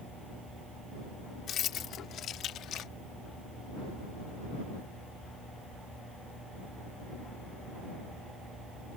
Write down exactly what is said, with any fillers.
(no speech)